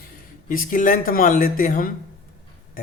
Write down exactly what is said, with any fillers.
इसकी लेंथ मान लेते हम